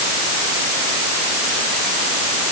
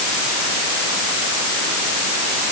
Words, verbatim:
(no speech)